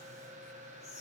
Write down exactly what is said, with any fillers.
(no speech)